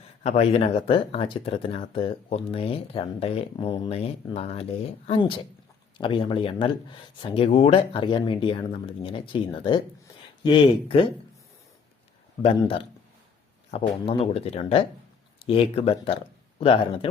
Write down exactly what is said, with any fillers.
അപ്പോൾ ഇതിനകത്ത് ആ ചിത്രത്തിനകത്ത് ഒന്ന് രണ്ട് മൂന്ന് നാല് അഞ്ച്. അപ്പോൾ നമ്മൾ എണ്ണൽ സംഖ്യ കൂടെ അറിയാൻ വേണ്ടിയാണ് നമ്മളിതിങ്ങനെ ചെയ്യുന്നത്. ഏക്ക് ബന്ദർ, അപ്പോൾ ഒന്നെന്ന് കൊടുത്തിട്ടുണ്ട്. ഏക്ക് ബന്ദർ ഉദാഹരണത്തിന്